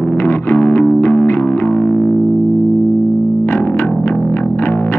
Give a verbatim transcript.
(no speech)